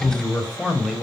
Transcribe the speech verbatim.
who you were formerly